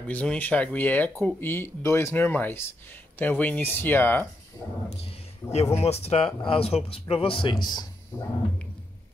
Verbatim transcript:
Um enxágue eco e dois normais. Então eu vou iniciar e eu vou mostrar as roupas para vocês.